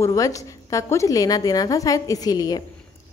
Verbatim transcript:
पूर्वज का कुछ लेना देना था शायद इसीलिए।